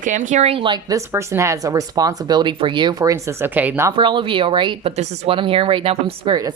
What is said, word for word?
Okay, I'm hearing like this person has a responsibility for you. For instance, okay, not for all of you, all right? But this is what I'm hearing right now from Spirit.